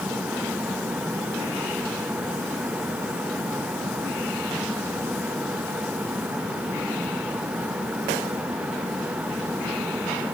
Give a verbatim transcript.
(no speech)